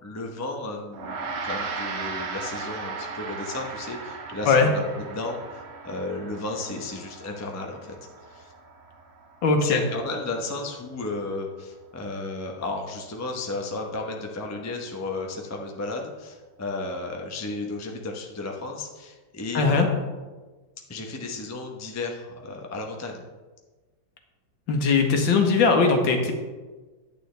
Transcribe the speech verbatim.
Le vent, hem, quand le la saison un petit peu redescend, tu sais? Et là, ça Ouais. rentre dedans, heu, le vent, c'est c'est juste infernal, en fait. C'est OK. infernal dans le sens où, heu heu, alors justement, ça ça va me permettre de faire le lien sur, heu, cette fameuse balade. Heu, j'ai donc j'habite dans le sud de la France et Mmh mh. hem, j'ai fait des saisons d'hiver, heu, à la montagne. Des des saisons d'hiver? Oui, donc tu as été